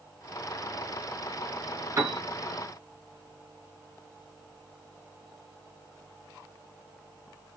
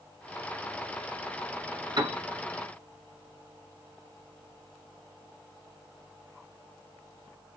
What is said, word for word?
(no speech)